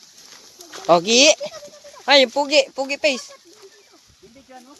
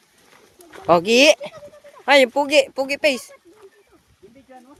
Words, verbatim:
Okay. Ay, pugi, pugi face.